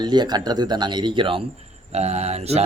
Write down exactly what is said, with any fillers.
பள்ளியை கட்டுறதுக்கு தான் நாங்கள் இருக்கிறோம்.